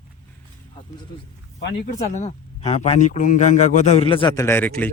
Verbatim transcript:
हा तुमचं तुमचं पाणी इकडे चाललं ना. हा पाणी इकडून गंगा गोदावरीला जातं डायरेक्टली.